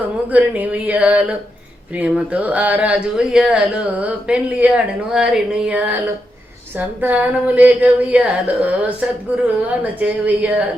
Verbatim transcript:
ముగ్గురిని ఉయ్యాలో ప్రేమతో ఆ రాజు ఉయ్యాలో పెళ్లి ఆడను వారిని ఉయ్యాలో సంతానము లేక ఉయ్యాలో సద్గురు అనచే ఉయ్యాలో